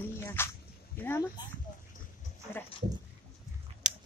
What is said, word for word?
Y nada más. Mira.